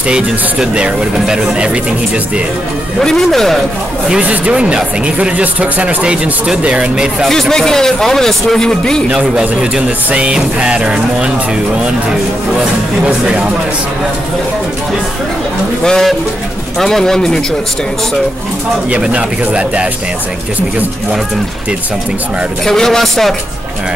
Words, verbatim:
stage and stood there, it would have been better than everything he just did. What do you mean by that? He was just doing nothing. He could have just took center stage and stood there and made Falcon. He was making it ominous where he would be. No, he wasn't. He was doing the same pattern. One, two, one, two. It wasn't, it wasn't very ominous. Well, Armon won the neutral exchange, so... Yeah, but not because of that dash dancing. Just because one of them did something smarter than... Okay, we got last stock. Alright.